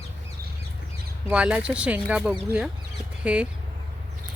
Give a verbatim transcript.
वालाच्या शेंगा बघूया. इथे